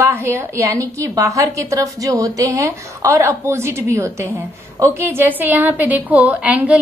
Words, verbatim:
बाह्य यानी कि बाहर की तरफ जो होते हैं और अपोजिट भी होते हैं। ओके, जैसे यहाँ पे देखो एंगल